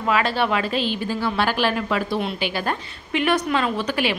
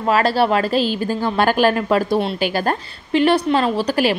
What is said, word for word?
వాడగా వాడగా ఈ విధంగా మరకలనే పడుతూ ఉంటాయి కదా, పిల్లోస్ మనం ఉతకలేము.